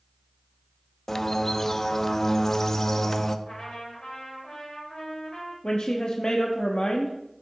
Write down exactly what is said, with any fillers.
When she has made up her mind?